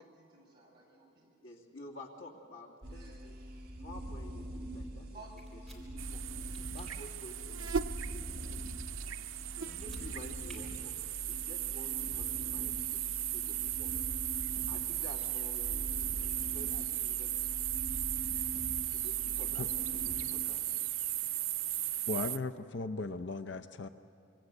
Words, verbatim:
Yes, we over talk about one point eight. That's what we're It's just one of my people. I think that's all. I think that's Well, I haven't heard from Fall Boy in a long ass time.